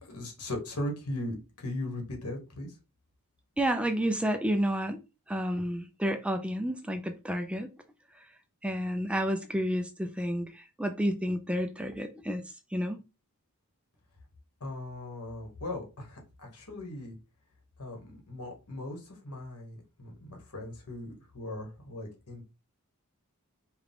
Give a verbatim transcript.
So sorry, can you can you repeat that, please? Yeah, like you said, you're not um, their audience, like the target. And I was curious to think, what do you think their target is? You know? Uh, well, actually, um, mo- most of my my friends who who are like in